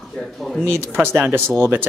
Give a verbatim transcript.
Need to press down just a little bit to